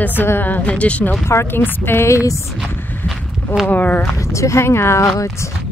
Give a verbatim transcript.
There's an additional parking space or to hang out.